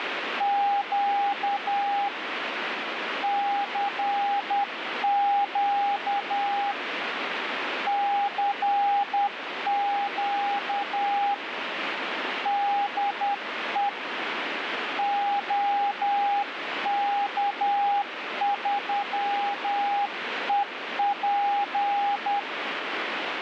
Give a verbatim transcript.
(no speech)